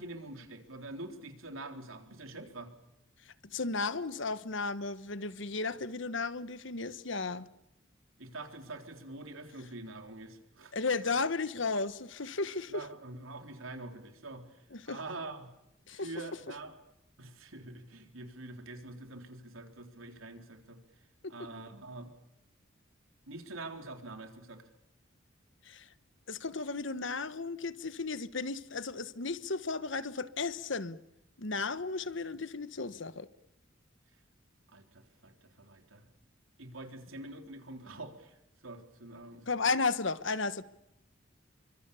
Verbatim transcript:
in den Mund stecken oder nutzt dich zur Nahrungsaufnahme? Bist du ein Schöpfer? Zur Nahrungsaufnahme, wenn du, je nachdem, wie du Nahrung definierst, ja. Ich dachte, du sagst jetzt, wo die Öffnung für die Nahrung ist. Äh, da bin ich raus. Ja, und auch nicht rein, hoffentlich. So. Ah, für, na, für, ich habe schon wieder vergessen, was du jetzt am Schluss gesagt hast, weil ich rein gesagt habe. Ah, ah, nicht zur Nahrungsaufnahme, hast du gesagt. Es kommt darauf an, wie du Nahrung jetzt definierst. Ich bin nicht, also ist nicht zur Vorbereitung von Essen. Nahrung ist schon wieder eine Definitionssache. Alter, alter Verwalter. Ich wollte jetzt zehn Minuten, die kommt drauf. So, zu Nahrung. Komm, einen hast du noch, einen hast du.